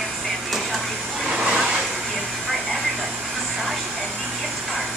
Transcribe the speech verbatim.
Sandy Shopping for everybody. Massage and gift card.